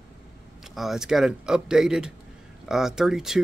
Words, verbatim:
Uh, it's got an updated uh, thirty-two